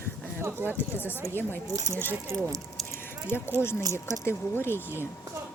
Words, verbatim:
ви платите за своє майбутнє житло. Для кожної категорії